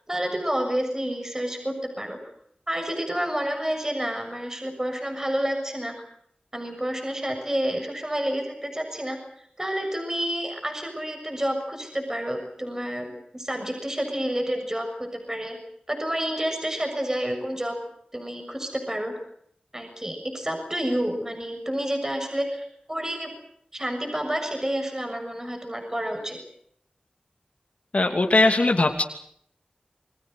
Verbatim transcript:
তাহলে তুমি obviously research করতে পারো। আর যদি তোমার মনে হয় যে না আমার আসলে পড়াশোনা ভালো লাগছে না, আমি পড়াশোনার সাথে সবসময় লেগে থাকতে চাচ্ছি না, তাহলে তুমি আশা করি একটা জব খুঁজতে পারো। তোমার সাবজেক্টের সাথে রিলেটেড জব হতে পারে, বা তোমার ইন্টারেস্টের সাথে যায় এরকম জব তুমি খুঁজতে পারো আর কি। ইটস আপ টু ইউ, মানে তুমি যেটা আসলে করে শান্তি পাবা সেটাই আসলে আমার মনে হয় তোমার করা উচিত। হ্যাঁ, ওটাই আসলে ভাবছি।